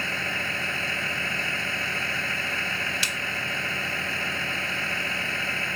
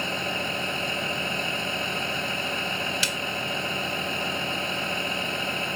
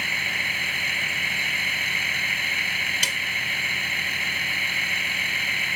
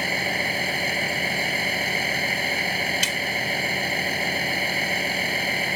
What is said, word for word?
(no speech)